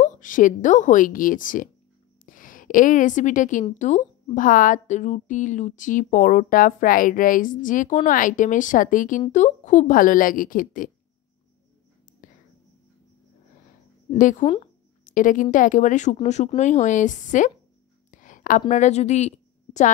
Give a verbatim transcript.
সেদ্ধ হয়ে গিয়েছে। এই রেসিপিটা কিন্তু ভাত, রুটি, লুচি, পরোটা, ফ্রাইড রাইস যে কোনো আইটেমের সাথেই কিন্তু খুব ভালো লাগে খেতে। দেখুন এটা কিন্তু একেবারে শুকনো শুকনোই হয়ে এসছে। আপনারা যদি চান